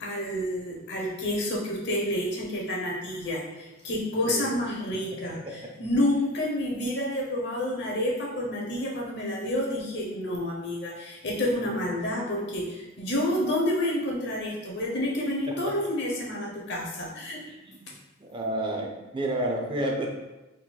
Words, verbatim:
al, al queso que ustedes le echan, que es la natilla. ¡Qué cosa más rica! Nunca en mi vida había probado una arepa con natilla. Cuando me la dio dije, no, amiga, esto es una maldad, porque yo, ¿dónde voy a encontrar esto? Voy a tener que venir todos los fines de semana a tu casa. Ay, mira, bueno, fíjate.